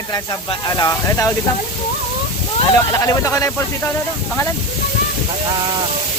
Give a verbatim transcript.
Entrance of, ano, ano tawag dito? Ano, nakalimutan ko na yung pulse dito, ano, ano, pangalan? Ah,